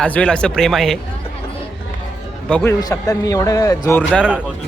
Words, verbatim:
आजवेल असं प्रेम आहे. बघू शकता मी एवढं जोरदार